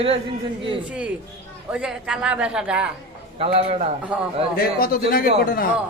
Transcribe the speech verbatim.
ওই যে কালা বেড়াটা কালা বেড়া কতদিন আগের ঘটনা?